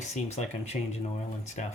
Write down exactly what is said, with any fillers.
Seems like I'm changing oil and stuff.